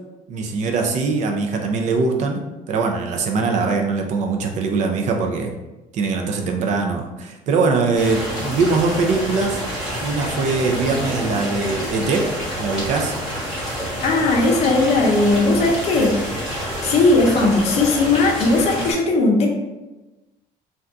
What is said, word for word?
Mi señora sí, a mi hija también le gustan, pero bueno, en la semana la verdad que no le pongo muchas películas a mi hija porque tiene que levantarse temprano. Pero bueno, eh, vimos dos películas, una fue el viernes la de E T, la ubicás. Ah, esa es la de. ¿Vos sabés qué? Sí, es famosísima. Y vos sabés que yo tengo un